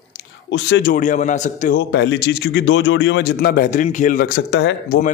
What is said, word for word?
उससे जोड़ियाँ बना सकते हो। पहली चीज़, क्योंकि दो जोड़ियों में जितना बेहतरीन खेल रख सकता है वो मैं